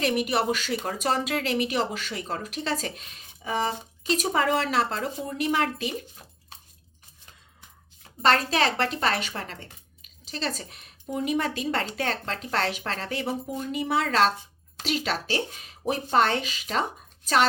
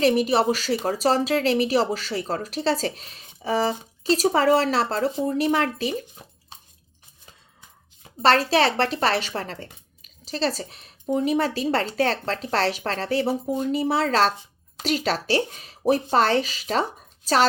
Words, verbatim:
Remedy অবশ্যই করো, চন্দ্রের রেমেডি অবশ্যই করো, ঠিক আছে? কিছু পারো আর না পারো, পূর্ণিমার দিন বাড়িতে এক বাটি পায়েস বানাবে, ঠিক আছে? পূর্ণিমার দিন বাড়িতে এক বাটি পায়েস বানাবে এবং পূর্ণিমার রাত্রিটাতে ওই পায়েসটা চা